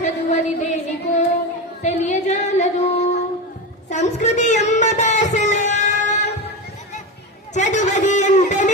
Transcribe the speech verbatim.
చదువని దేనికో తెలియజాలదు సంస్కృతి అమ్మ భాషలో చదువది ఎంత